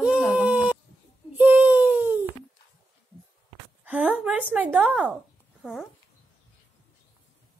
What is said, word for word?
Yay! Yay! Huh? Where's my doll? Huh?